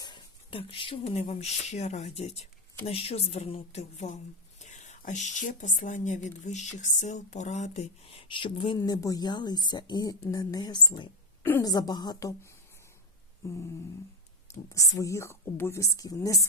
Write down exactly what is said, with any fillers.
Так, що вони вам ще радять? На що звернути увагу? А ще послання від вищих сил, поради, щоб ви не боялися і не несли забагато своїх обов'язків, не